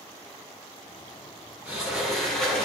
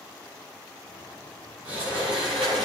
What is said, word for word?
(no speech)